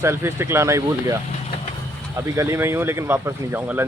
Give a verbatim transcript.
Selfie stick लाना ही भूल गया। अभी गली में ही हूँ लेकिन वापस नहीं जाऊँगा।